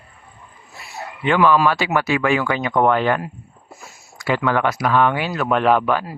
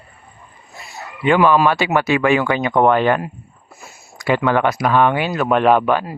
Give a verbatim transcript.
Yung mga matik, matibay yung kanyang kawayan. Kahit malakas na hangin, lumalaban.